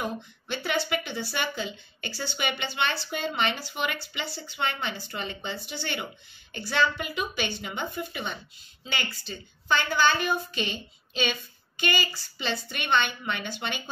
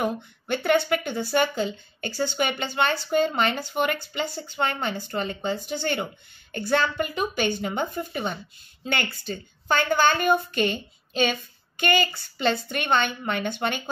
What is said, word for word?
Now, with respect to the circle, x square plus y square minus four x plus six y minus twelve equals to zero. Example two, page number fifty-one. Next, find the value of k if kx plus three y minus one equals